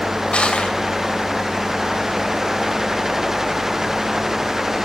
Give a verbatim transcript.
(no speech)